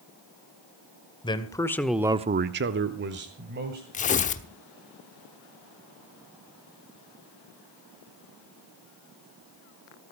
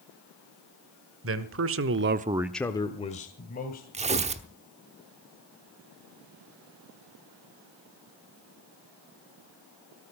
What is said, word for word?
then personal love for each other was most